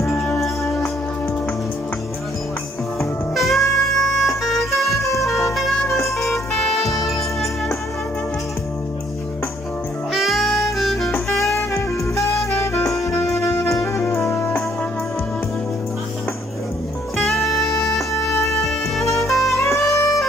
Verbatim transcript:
(no speech)